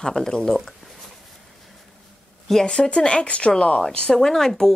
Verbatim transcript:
have a little look. Yeah, so it's an extra large. So when I bought